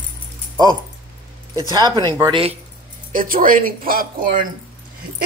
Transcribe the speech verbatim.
Oh, it's happening, Birdie. It's raining popcorn.